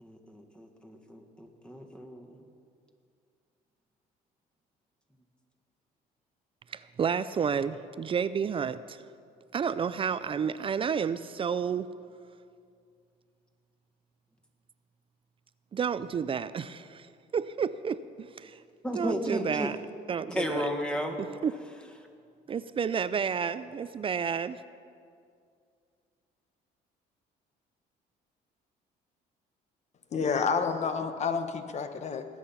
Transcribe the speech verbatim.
Last one, J B Hunt. I don't know how I'm, and I am so, don't do that. Don't do that. Don't do hey, that. Romeo. It's been that bad. It's bad. Yeah, I don't know. I don't keep track of that.